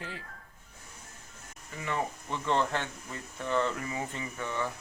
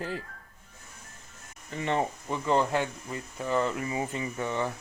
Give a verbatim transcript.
Okay, now we'll go ahead with uh, removing the